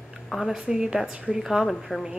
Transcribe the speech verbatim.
Honestly, that's pretty common for me.